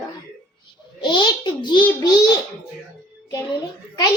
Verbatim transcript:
eight G B काय लिहिले काय